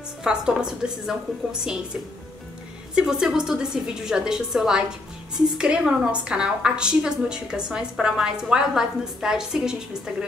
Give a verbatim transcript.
Faz, toma sua decisão com consciência. Se você gostou desse vídeo, já deixa o seu like, se inscreva no nosso canal, ative as notificações para mais Wildlife na Cidade, siga a gente no Instagram.